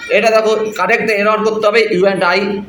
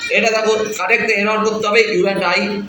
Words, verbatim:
এটা দেখো correct error করতে হবে ইউ অ্যান্ড আই